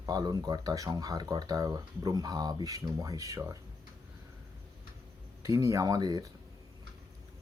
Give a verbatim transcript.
পালনকর্তা, সংহারকর্তা ব্রহ্মা, বিষ্ণু, মহেশ্বর, তিনি আমাদের